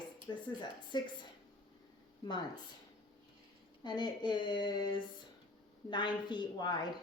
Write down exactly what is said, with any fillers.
This is at six months and it is nine feet wide.